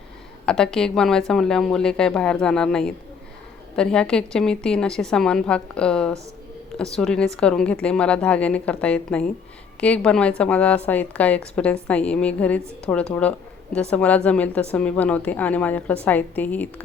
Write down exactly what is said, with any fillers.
आता केक बनवायचा म्हटल्यावर मुले काय बाहेर जाणार नाहीत, तर ह्या केकचे मी तीन असे समान भाग सुरीनेच करून घेतले. मला धाग्याने करता येत नाही. केक बनवायचा माझा असा इतका एक्सपिरियन्स नाही आहे. मी घरीच थोडं थोडं जसं मला जमेल तसं मी बनवते आणि माझ्याकडं साहित्यही इतकं